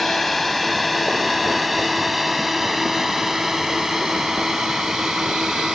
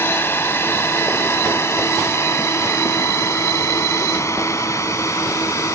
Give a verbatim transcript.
(no speech)